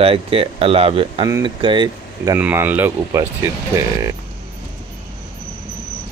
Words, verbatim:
राय के अलावे अन्य कई गणमान्य लोग उपस्थित थे।